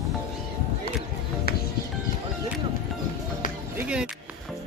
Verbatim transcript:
이게